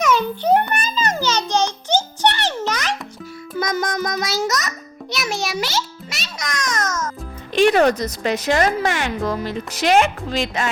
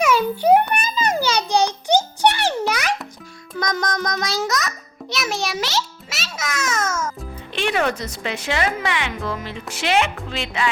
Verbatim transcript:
Thank you, Manong. Jag dated China. Mama, mama, mango. Yummy, yummy, mango. ఈరోజు special mango milk shake with